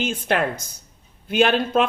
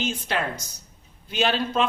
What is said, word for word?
stands. We are in profit.